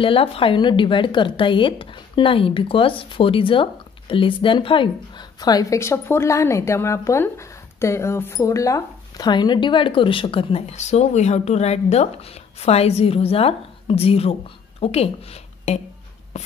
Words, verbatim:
आपल्याला फाईव्हनं डिवाइड करता येत नाही because four is a less than five. फाईव्हपेक्षा four लहान आहे त्यामुळे आपण ते फोरला फाईव्हनं डिवाइड करू शकत नाही. So we have to write the five zeros are zero. Okay